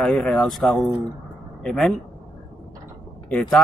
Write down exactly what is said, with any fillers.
Agirre dauzkagu hemen, eta